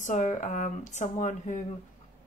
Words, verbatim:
So um, someone whom